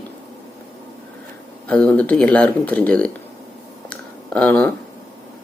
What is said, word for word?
அது வந்துட்டு எல்லாருக்கும் தெரிஞ்சது. ஆனால்